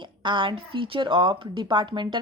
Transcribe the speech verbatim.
and feature of departmental